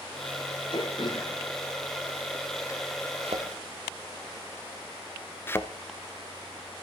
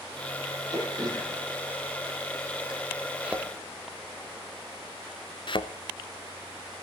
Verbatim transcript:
(no speech)